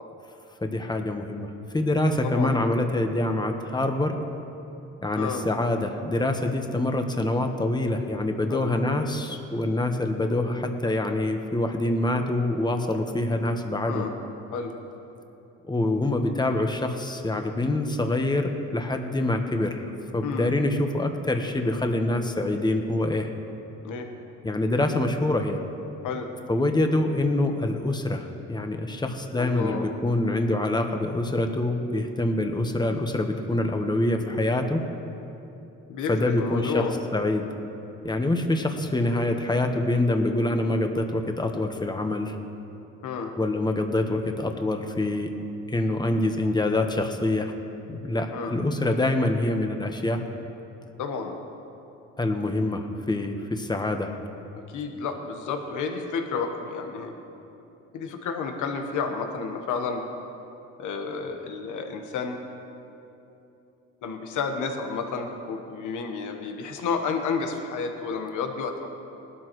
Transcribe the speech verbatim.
فدي حاجة مهمة. في دراسة كمان عملتها جامعة هارفارد عن آه، السعادة، الدراسة دي استمرت سنوات طويلة، يعني بدوها ناس والناس اللي بدوها حتى يعني في واحدين ماتوا وواصلوا فيها ناس بعدهم، آه، حلو، وهم بيتابعوا الشخص يعني من صغير لحد ما كبر، إمم، فدايرين يشوفوا أكتر شي بيخلي الناس سعيدين هو إيه. إيه، يعني دراسة مشهورة هي. حلو، فوجدوا إنه الأسرة، يعني الشخص دايمًا اللي آه، بيكون عنده علاقة بأسرته، بيهتم بالأسرة، الأسرة بتكون الأولوية في حياته، فده بيفرق بيكون شخص الموضوع، سعيد. يعني مش في شخص في نهاية حياته بيندم بيقول أنا ما قضيت وقت أطول في العمل، إمم، والّا ما قضيت وقت أطول في إنه أنجز إنجازات شخصية، لأ، إمم، الأسرة دايمًا هي من الأشياء طبعًا. المهمة في في السعادة. أكيد، لأ بالضبط، وهي دي الفكرة بقى، يعني هي دي الفكرة اللي إحنا بنتكلّم فيها عامةً، إن فعلًا آآ الإنسان لمّا بيساعد ناس عامةً وبي بي بي بيحس إن هو أن أنجز في حياته لمّا بيقضّي وقت